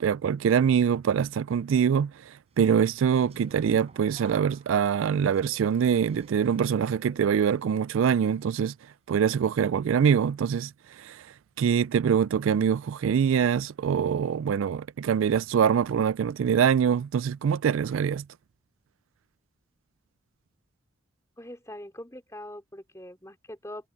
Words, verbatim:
a cualquier amigo para estar contigo, pero esto quitaría pues a la, vers- a la versión de, de tener un personaje que te va a ayudar con mucho daño, entonces podrías escoger a cualquier amigo. Entonces, ¿qué te pregunto? ¿Qué amigo escogerías? O bueno, ¿cambiarías tu arma por una que no tiene daño? Entonces, ¿cómo te arriesgarías tú? Pues está bien complicado porque más que todo